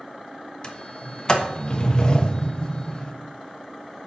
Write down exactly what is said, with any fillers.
(no speech)